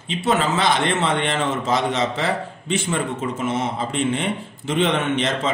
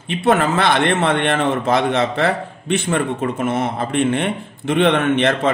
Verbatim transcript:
இப்போ நம்ம அதே மாதிரியான ஒரு பாதுகாப்பை பீஷ்மருக்கு கொடுக்கணும் அப்படின்னு துரியோதனன் ஏற்பாடு